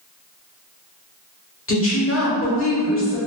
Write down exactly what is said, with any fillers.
Did she not believe herself?